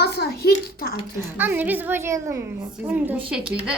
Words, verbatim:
Asla hiç tartışmaz. Anne biz boyayalım mı? Siz bu şekilde